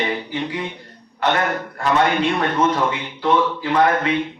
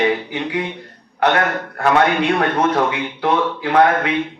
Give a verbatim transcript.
इनकी अगर हमारी नींव मजबूत होगी तो इमारत भी